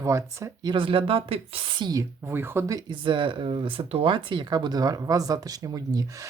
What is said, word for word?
і розглядати всі виходи із ситуації, яка буде у вас в завтрашньому дні.